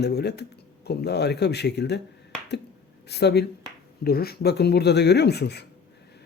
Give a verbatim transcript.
Böyle tık kumda harika bir şekilde tık stabil durur. Bakın burada da görüyor musunuz?